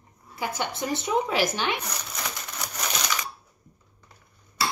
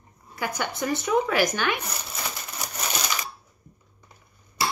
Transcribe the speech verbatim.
cut up some strawberries now.